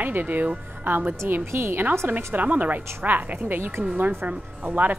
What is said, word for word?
I need to do um, with D M P, and also to make sure that I'm on the right track. I think that you can learn from a lot of